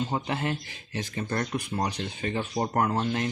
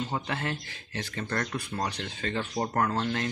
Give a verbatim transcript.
होता है as compare to small cells. Figure four point one nine